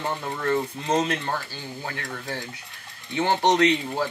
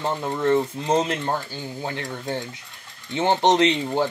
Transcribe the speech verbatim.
on the roof. Moomin Martin wanted revenge. You won't believe what